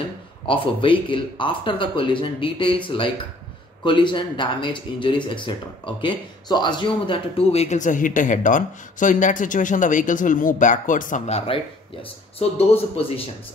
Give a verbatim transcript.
of a vehicle after the collision, details like collision, damage, injuries, et cetera. Okay, so assume that two vehicles are hit head on. So in that situation, the vehicles will move backwards somewhere, right? Yes. So those positions,